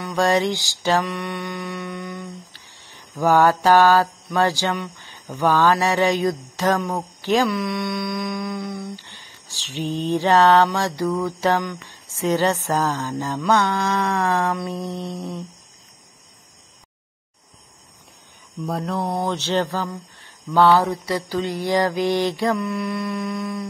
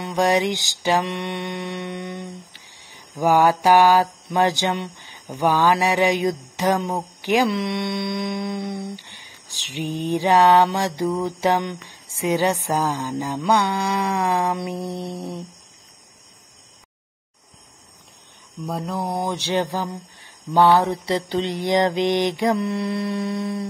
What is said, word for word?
वरिष्ठं वातात्मजं वानरयुद्धमुख्यं श्रीरामदूतं शिरसा नमामि। मनोजवं मारुततुल्यवेगं